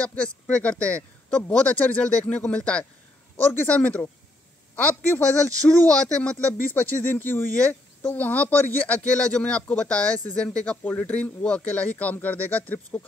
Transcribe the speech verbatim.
आप स्प्रे करते हैं तो बहुत अच्छा रिजल्ट देखने को मिलता है। और किसान मित्रों, आपकी फसल शुरुआत है मतलब बीस पच्चीस दिन की हुई है तो वहां पर ये अकेला जो मैंने आपको बताया है सिजेंटे का पॉलीट्रिन, वो अकेला ही काम कर देगा थ्रिप्स को